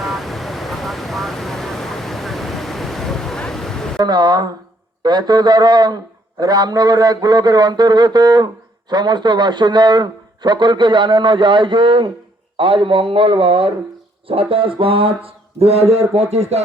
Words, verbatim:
এত দরং রামনগর এক ব্লকের অন্তর্গত সমস্ত বাসিন্দা সকলকে জানানো যায় যে আজ মঙ্গলবার সাতাশ পাঁচ দু হাজার পঁচিশ